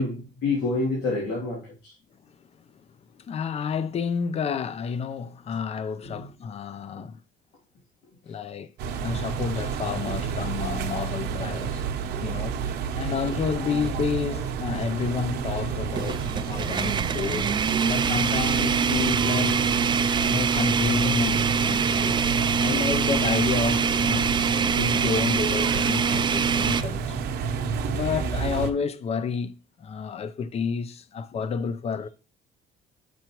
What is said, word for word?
be going with the regular markets? Uh, I think uh, you know uh, I would sup- uh, like uh, support the farmers from uh, normal price, you know, and also these days uh, everyone talks about organic food, but sometimes it feels like you know confusing and expensive. I like that idea of you know eating your own directions and tasting health, but I always worry uh, if it is affordable for